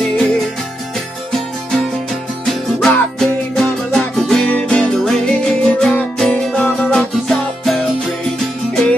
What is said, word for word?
Rock me, mama, like a wind in the rain. Rock me, mama, like a soft bell ring.